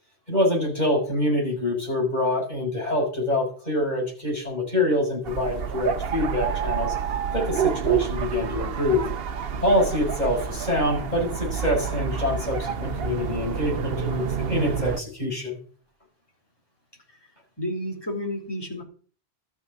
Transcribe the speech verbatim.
It wasn't until community groups were brought in to help develop clearer educational materials and provide direct feedback channels that the situation began to improve. Policy itself was sound, but its success hinged on subsequent community engagement in its execution. The communication